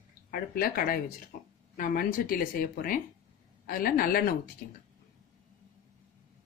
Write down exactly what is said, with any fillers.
அடுப்பில் கடாய் வச்சுருக்கோம். நான் மண் சட்டியில் செய்ய போகிறேன். அதில் நல்லெண்ணெய் ஊற்றிக்கங்க.